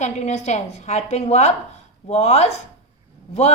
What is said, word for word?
continuous tense. Helping verb was